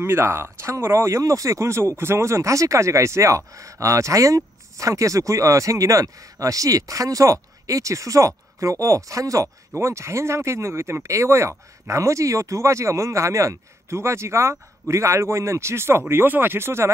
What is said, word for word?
입니다. 참고로 엽록소의 군수, 구성원소는 다섯 가지가 있어요. 어, 자연 상태에서 구, 어, 생기는 어, C, 탄소, H, 수소, 그리고 O, 산소. 요건 자연 상태에 있는 거기 때문에 빼고요. 나머지 요 두 가지가 뭔가 하면 두 가지가 우리가 알고 있는 질소, 우리 요소가 질소잖아요.